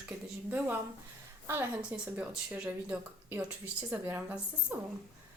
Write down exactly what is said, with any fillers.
kiedyś byłam, ale chętnie sobie odświeżę widok i oczywiście zabieram Was ze sobą.